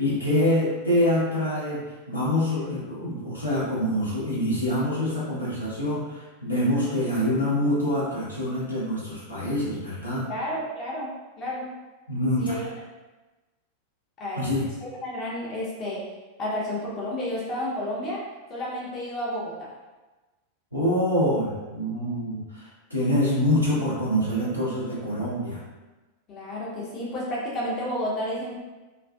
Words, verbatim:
¿Y qué te atrae? Vamos, eh, o sea, como su- iniciamos esta conversación, vemos que hay una mutua atracción entre nuestros países, ¿verdad? Mm, Sí hay una, sí, sí hay una gran este, atracción por Colombia. Yo he estado en Colombia, solamente he ido a Bogotá. oh, mm, tienes mucho por conocer entonces de Colombia. Claro que sí, pues prácticamente Bogotá dicen